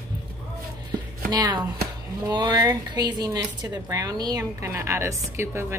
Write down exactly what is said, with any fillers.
Now, more craziness to the brownie. I'm gonna add a scoop of vanilla.